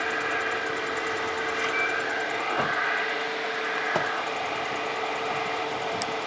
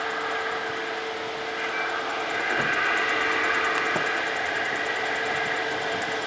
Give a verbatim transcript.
(no speech)